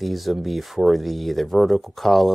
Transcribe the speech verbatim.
these will be for the, the vertical column.